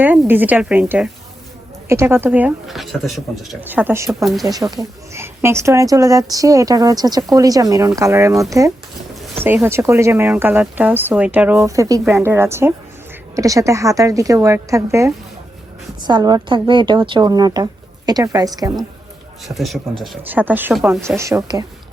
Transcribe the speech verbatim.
Digital printer, এটা কত ভাইয়া? সাতাশশো পঞ্চাশ টাকা। সাতাশশো পঞ্চাশ। ওকে, নেক্সট ওয়ানে চলে যাচ্ছি। এটা রয়েছে হচ্ছে কলিজা মেরুন কালারের মধ্যে। সেই হচ্ছে কলিজা মেরুন কালারটা। সো এটারও ফেবিক ব্র্যান্ডের আছে। এটার সাথে হাতার দিকে ওয়ার্ক থাকবে, সালোয়ার থাকবে। এটা হচ্ছে ওড়নাটা। এটার প্রাইস কেমন? সাতাশশো পঞ্চাশ টাকা। সাতাশশো পঞ্চাশ। ওকে।